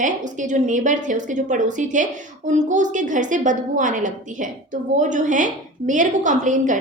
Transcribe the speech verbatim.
है, उसके जो नेबर थे, उसके जो पड़ोसी थे, उनको उसके घर से बदबू आने लगती है। तो वो जो है मेयर को कंप्लेन कर